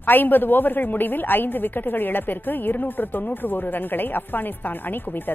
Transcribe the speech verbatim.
ஐம்பது ஓவர்கள் முடிவில் ஐந்து விக்கெட்டுகள் இழப்பிற்கு இருநூற்று தொன்னூற்று ஒரு ரன்களை ஆப்கானிஸ்தான் அணி குவித்தது.